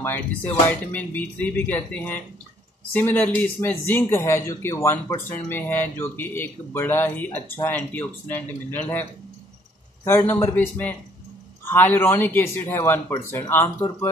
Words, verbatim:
जिसे vitamin B three भी कहते हैं। सिमिलरली इसमें जिंक है जो कि वन परसेंट में है, जो कि एक बड़ा ही अच्छा एंटीऑक्सीडेंट मिनरल है। थर्ड नंबर पे इसमें हाइलुरोनिक एसिड है वन परसेंट। आमतौर पर